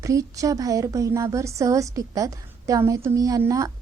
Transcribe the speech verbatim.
फ्रीजच्या बाहेर महिनाभर सहज टिकतात. त्यामुळे तुम्ही यांना